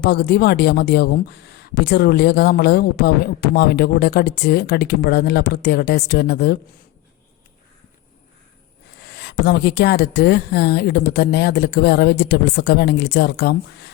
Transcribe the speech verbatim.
പകുതി വാടിയാൽ മതിയാകും. അപ്പോൾ ചെറുള്ളിയൊക്കെ നമ്മൾ ഉപ്പാവി ഉപ്പുമാവിൻ്റെ കൂടെ കടിച്ച് കടിക്കുമ്പോഴാണ് നല്ല പ്രത്യേക ടേസ്റ്റ് വരുന്നത്. അപ്പോൾ നമുക്ക് ഈ ക്യാരറ്റ് ഇടുമ്പോൾ തന്നെ അതിലേക്ക് വേറെ വെജിറ്റബിൾസൊക്കെ വേണമെങ്കിൽ ചേർക്കാം.